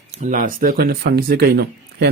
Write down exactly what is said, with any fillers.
Last ꯑꯩꯈꯣꯏꯅ ꯐꯪꯉꯤꯁꯦ ꯀꯩꯅꯣ?